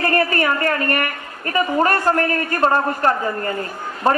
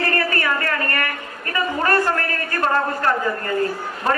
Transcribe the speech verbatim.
ਜਿਹੜੀਆਂ ਧੀਆਂ ਧਿਆਣੀਆਂ ਇਹ ਤਾਂ ਥੋੜੇ ਸਮੇਂ ਦੇ ਵਿੱਚ ਹੀ ਬੜਾ ਕੁਝ ਕਰ ਜਾਂਦੀਆਂ ਨੇ।